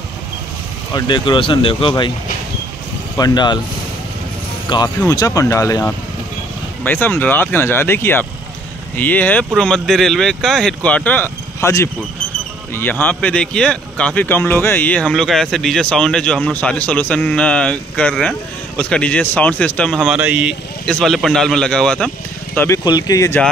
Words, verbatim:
और डेकोरेशन देखो भाई, पंडाल काफ़ी ऊंचा पंडाल है यहाँ भाई साहब। रात का नज़ारा देखिए आप। ये है पूर्व मध्य रेलवे का हेडक्वार्टर हाजीपुर। यहाँ पे देखिए काफ़ी कम लोग हैं। ये हम लोग का ऐसे डीजे साउंड है जो हम लोग शादी सोल्यूशन कर रहे हैं, उसका डीजे साउंड सिस्टम हमारा ये इस वाले पंडाल में लगा हुआ था, तो अभी खुल के ये जा